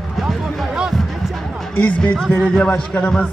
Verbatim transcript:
İzmit Belediye Başkanımız